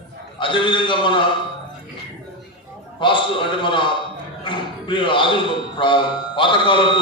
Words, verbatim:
అదేవిధంగా మన ఫాస్ట్ అంటే మన ఆది పాతకాలపు